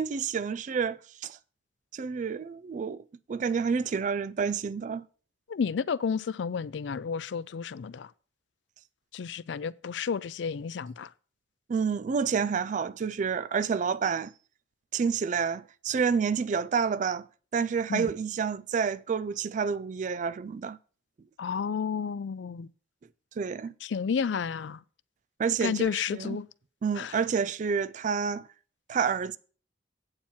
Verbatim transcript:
济形势，就是我我感觉还是挺让人担心的。那你那个公司很稳定啊，如果收租什么的，就是感觉不受这些影响吧？嗯，目前还好，就是而且老板听起来虽然年纪比较大了吧，但是还有嗯，意向再购入其他的物业呀什么的。哦，对，挺厉害啊，而且就干劲儿十是，足。嗯，而且是他他儿子